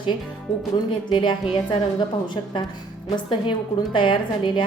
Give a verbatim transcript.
उकडून घेतलेले आहे. याचा रंग पाहू शकता, मस्त हे उकडून तयार झालेले आहे.